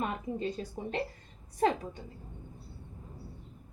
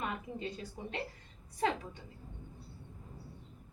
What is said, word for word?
Marking చేసేసుకుంటే సరిపోతుంది.